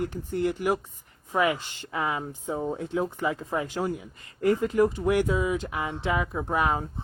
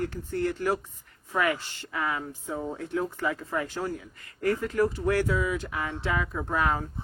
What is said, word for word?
You can see it looks fresh, um, so it looks like a fresh onion. If it looked withered and darker brown,